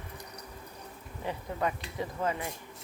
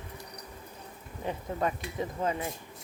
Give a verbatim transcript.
এত বাটি তো ধোয়া নাই।